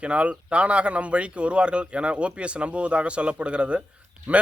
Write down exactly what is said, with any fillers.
தானாக நம் வழிக்கு வருவார்கள் என ஓபிஎஸ் நம்புவதாக சொல்லப்படுகிறது.